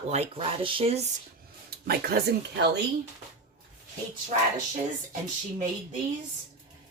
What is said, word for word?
like radishes. My cousin Kelly hates radishes, and she made these.